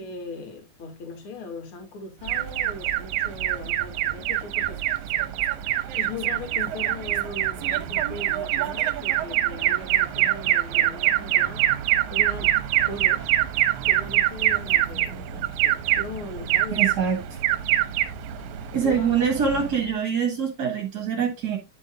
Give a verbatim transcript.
Eh, porque no sé, o los han cruzado, o los han hecho algo genético, porque es muy raro que un perro de un si vienes conmigo y vas a tener que pagarlo. Exacto. Y según eso, lo que yo vi de esos perritos era que